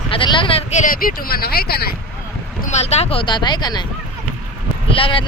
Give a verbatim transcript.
आता लग्नात गेल्यावर भेटू म्हणा, आहे का नाही? तुम्हाला दाखवतात, आहे का नाही? लग्नात